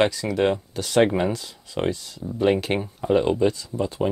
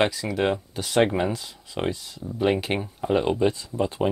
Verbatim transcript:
flexing the, the segments, so it's blinking a little bit, but when